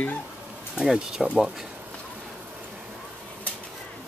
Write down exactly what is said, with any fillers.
I got your chop box.